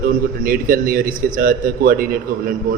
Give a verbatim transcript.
उनको डोनेट करनी और इसके साथ कोऑर्डिनेट को बुलंद